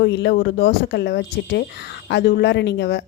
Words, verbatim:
இல்லை ஒரு தோசைக்கல்லை வச்சுட்டு அது உள்ளார நீங்கள்